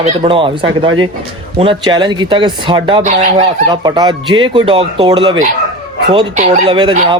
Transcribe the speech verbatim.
ਤੇ ਬਣਵਾ ਵੀ ਸਕਦਾ ਜੇ। ਉਹਨਾਂ ਚੈਲੰਜ ਕੀਤਾ ਕਿ ਸਾਡਾ ਬਣਾਇਆ ਹੋਇਆ ਹੱਥ ਦਾ ਪਟਾ ਜੇ ਕੋਈ ਡੌਗ ਤੋੜ ਲਵੇ, ਖੁਦ ਤੋੜ ਲਵੇ ਤਾਂ ਜਨਾਬ